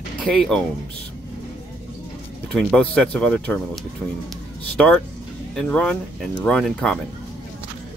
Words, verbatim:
K ohms between both sets of other terminals, between start and run and run and common.